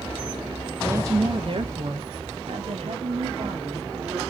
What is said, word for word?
There's more, therefore, than to heavenly bodies.